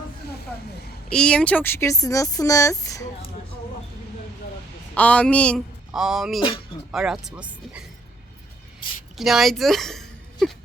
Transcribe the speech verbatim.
İyiyim çok şükür, siz nasılsınız? Amin. Amin. Aratmasın. Günaydın.